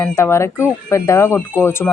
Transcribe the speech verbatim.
అంతవరకు పెద్దగా కొట్టుకోవచ్చు.